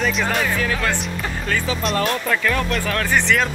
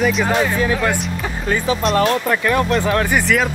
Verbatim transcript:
que está bien y pues listo para la otra, creo, pues a ver si es cierto.